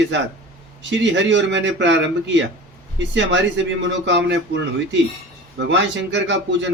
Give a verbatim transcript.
के साथ श्री हरि और मैंने प्रारंभ किया। इससे हमारी सभी मनोकामनाएं पूर्ण हुई थी। भगवान शंकर का पूजन